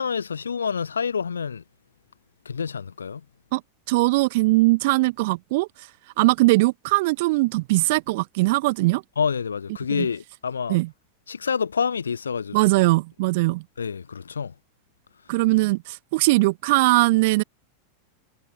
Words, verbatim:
원에서 십오만 원 사이로 하면 괜찮지 않을까요? 어, 저도 괜찮을 것 같고, 아마 근데 료칸은 좀 더 비쌀 것 같긴 하거든요. 어, 네네, 맞아요. 이게, 그게 아마 네, 식사도 포함이 돼 있어가지고. 맞아요, 맞아요. 네, 그렇죠. 그러면은 혹시 료칸에는